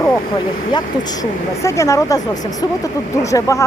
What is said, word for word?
Брокколі, як тут шумно. Сьогодні народу зовсім. В суботу тут дуже багато.